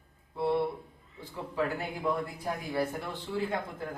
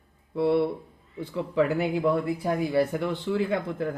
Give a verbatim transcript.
को उसको पढ़ने की बहुत इच्छा थी। वैसे तो वो सूर्य का पुत्र था।